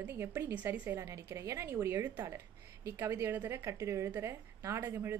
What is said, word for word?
வந்து எப்படி நீ சரி செய்யலாம்னு நினைக்கிற? ஏன்னா நீ ஒரு எழுத்தாளர், நீ கவிதை எழுதுற, கட்டுரை எழுதுற, நாடகம் எழுதுற,